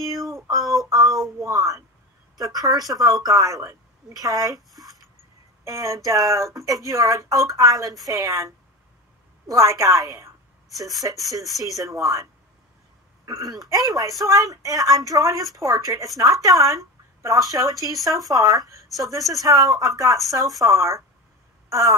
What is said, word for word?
U O O one, The Curse of Oak Island, okay? And uh, if you're an Oak Island fan, like I am, since since season one. Anyway, so I'm I'm drawing his portrait. It's not done, but I'll show it to you so far. So this is how I've got so far. Um,